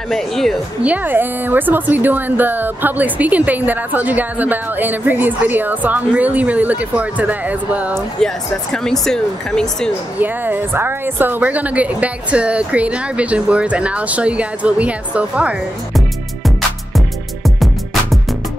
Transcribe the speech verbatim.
I met you. Yeah, and we're supposed to be doing the public speaking thing that I told you guys about in a previous video, so I'm really really looking forward to that as well. Yes, that's coming soon, coming soon. Yes. All right, so we're gonna get back to creating our vision boards and I'll show you guys what we have so far.